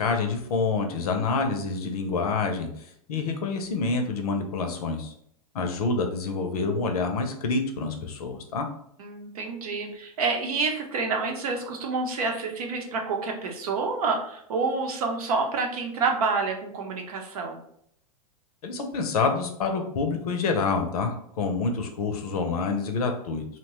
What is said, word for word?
checagem de fontes, análises de linguagem e reconhecimento de manipulações. Ajuda a desenvolver um olhar mais crítico nas pessoas, tá? Entendi. É, e esses treinamentos, eles costumam ser acessíveis para qualquer pessoa ou são só para quem trabalha com comunicação? Eles são pensados para o público em geral, tá? Com muitos cursos online e gratuitos.